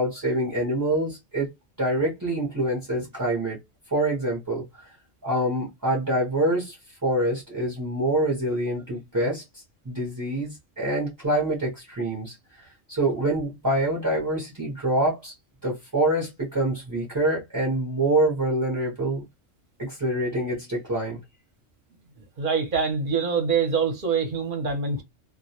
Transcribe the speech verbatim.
about saving animals, it directly influences climate. For example, um, a diverse forest is more resilient to pests, disease, and climate extremes. So, when biodiversity drops, the forest becomes weaker and more vulnerable, accelerating its decline. Right, and you know, there's also a human dimension